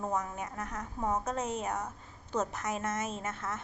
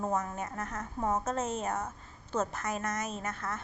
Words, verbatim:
นวงเนี่ยนะคะหมอก็เลยตรวจภายในนะคะ